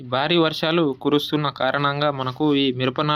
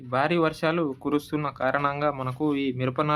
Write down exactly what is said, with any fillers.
భారీ వర్షాలు కురుస్తున్న కారణంగా మనకు ఈ మిరప